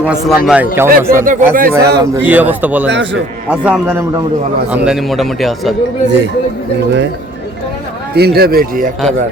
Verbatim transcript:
আসসালাম ভাই, কেমন আছেন? আছি ভাই আলহামদুলিল্লাহ। কি অবস্থা বলেন? আচ্ছা আমদানি মোটামুটি ভালো আছে। আমদানি মোটামুটি আছে। জি জি ভাই, তিনটা বেটি একটা